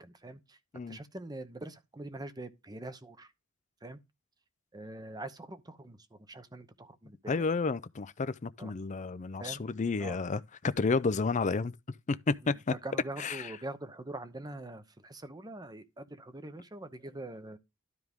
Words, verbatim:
جدا، فاهم؟ إمم. فاكتشفت إن المدارس الحكومة دي ما لهاش باب، هي لها سور، فاهم؟ آآ عايز تخرج تخرج من السور، ما فيش حاجة اسمها إن أنت تخرج من الباب. أيوه، أيوه، أنا كنت محترف نَط من آه، ال من على فاهم؟ السور دي آه. كانت رياضة زمان على أيامنا. فكانوا بياخدوا بياخدوا الحضور عندنا في الحصة الأولى، أدي الحضور يا باشا وبعد كده